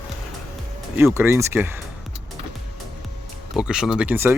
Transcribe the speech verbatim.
І українське поки що не до кінця